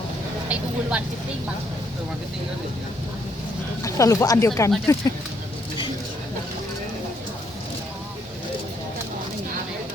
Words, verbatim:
ไปดูวันฟิตติ้งบ้างวันฟิตติ้งก็เหลือสรุปว่าอันเดียวกัน